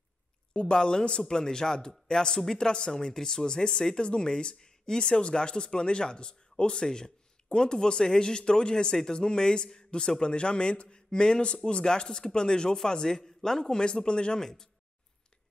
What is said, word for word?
O balanço planejado é a subtração entre suas receitas do mês e seus gastos planejados, ou seja, quanto você registrou de receitas no mês do seu planejamento, menos os gastos que planejou fazer lá no começo do planejamento.